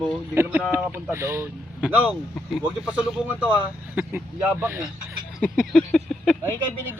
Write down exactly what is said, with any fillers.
Hindi ka naman nakakapunta doon. Nong, huwag yung pasalubungan to ha. Yabang eh. Ay, kayo binig